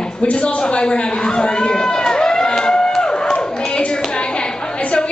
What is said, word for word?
which is also why we're having the party here. Uh, major fat cat. And so we